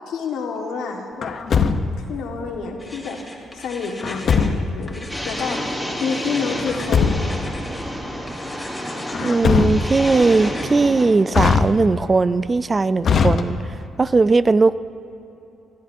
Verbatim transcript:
พี่น้องล่ะพี่น้องอะไรเงี้ยที่แบบสนิทกันแล้วก็มีพี่น้องกี่คนอืมพี่พี่สาวหนึ่งคนพี่ชายหนึ่งคนก็คือพี่เป็นลูก